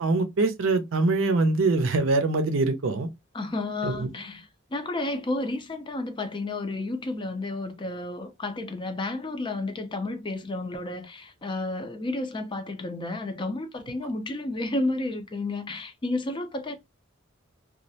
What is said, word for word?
அவங்க பேசுற தமிழே வந்து வே வேற மாதிரி இருக்கும். ஆஹா. ம். நான் கூட இப்போ ரீசென்ட்டா வந்து பார்த்தீங்கன்னா, ஒரு YouTubeல வந்து ஒருத்த பார்த்துட்டு இருந்தேன். பெங்களூர்ல வந்துட்டு தமிழ் பேசுறவங்களோட அ வீடியோஸ்லாம் பார்த்துட்டு இருந்தேன். அந்த தமிழ் பார்த்தீங்கன்னா, முற்றிலும் வேற மாரி இருக்குங்க. நீங்க சொல்றது பார்த்தா